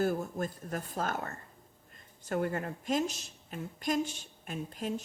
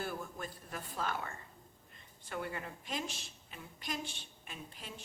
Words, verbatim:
with the flour. So we're going to pinch and pinch and pinch